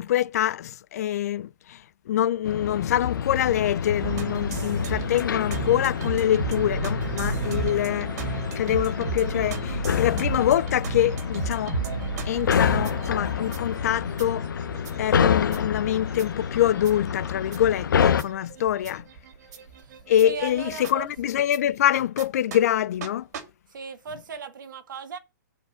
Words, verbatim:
quell'età eh, non, non sanno ancora leggere, non, non si intrattengono ancora con le letture, no? Ma il, cioè devono proprio, cioè, è la prima volta che, diciamo, entrano, insomma, in contatto eh, con una mente un po' più adulta, tra virgolette, con una storia. E, sì, e lì allora secondo me bisognerebbe fare un po' per gradi, no? Sì, forse la prima cosa